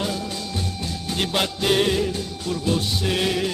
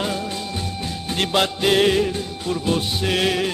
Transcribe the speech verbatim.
de bater por você.